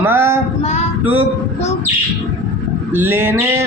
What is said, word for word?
मटुक लेने